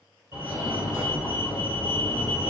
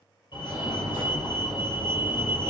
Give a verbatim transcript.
(no speech)